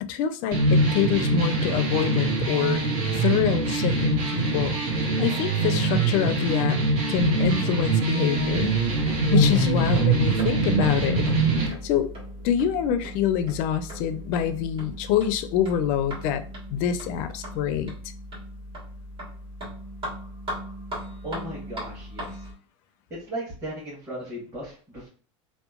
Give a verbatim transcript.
It feels like it caters more to avoidant or thrill-seeking people. I think the structure of the app can influence behavior, which is wild when you think about it. So, do you ever feel exhausted by the choice overload that these apps create? Oh my gosh, yes. It's like standing in front of a buff, buff